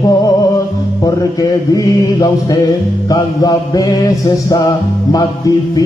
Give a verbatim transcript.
Porque diga usted, cada vez está más difícil.